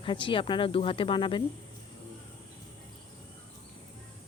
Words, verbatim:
দেখাচ্ছি, আপনারা দু হাতে বানাবেন।